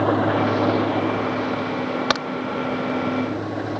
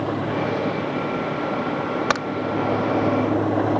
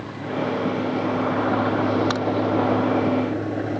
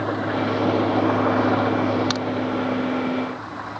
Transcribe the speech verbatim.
(no speech)